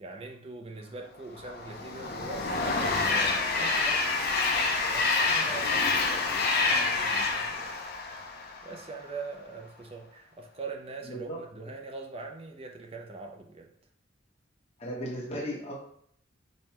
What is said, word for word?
يعني انتوا بالنسبه لكم اسامه الاثنين يوم دلوقتي ماشي بس. بس يعني ده باختصار افكار الناس اللي هم بالظبط. الدهاني غصب عني ديت اللي كانت العرض بجد. انا بالنسبه لي